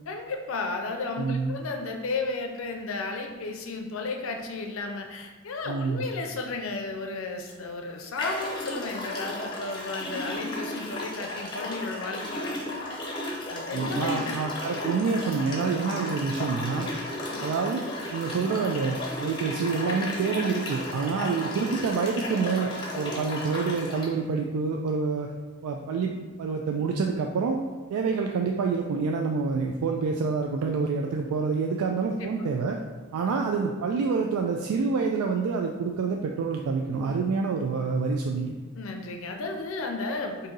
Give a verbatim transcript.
கண்டிப்பா. அதாவது அவங்களுக்கு ம். வந்து அந்த தேவையற்ற இந்த அலைபேசியும், தொலைக்காட்சியும் இல்லாம ஏன்னா ம். உண்மையிலே சொல்றேங்க. ஒரு ஸ் ஒரு சாபம்ன்னு சொல்லுவேன் இந்த காலகட்டத்தில அந்த அலைபேசியும், தொலைக்காட்சியும் குழந்தைகளோட வாழ்க்கையில. அது ஆமா. நான் என்னன்னு நான் உண்மைய சொன்னேங்க. ஏதாவது என்ன ஒரு விஷயம்னா, அதாவது நீங்க சொல்ற அந்த அலைபேசி எல்லாமே தேவை இருக்கு. ஆனா, அது குறிப்பிட்ட வயதுக்கு மேல ஒரு பதினெட்டு வயது கல்லூரி படிப்பு, ஒரு ப பள்ளி பருவத்த முடிச்சதுக்கப்புறம் தேவைகள் கண்டிப்பா இருக்கும். ஏன்னா, நம்ம ஃபோன் பேசுறதா இருக்கட்டும், இல்ல ஒரு இடத்துக்கு போறது, எதுக்கா இருந்தாலும் ஃபோன் கண்டிப்பா. தேவ. ஆனா, அது பள்ளி பருவத்தில அந்த சிறு வயதில வந்து அத குடுக்கறத பெற்றோர்கள் தவிர்க்கணும். அருமையான ஒரு வ வரி சொன்னீங்க. நன்றிங்க. அதாவது அந்த